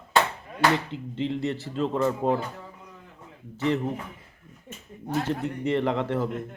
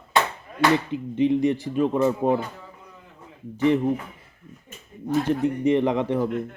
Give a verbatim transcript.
electric drill দিয়ে ছিদ্র করার পর যে হুক নিচের দিক দিয়ে লাগাতে হবে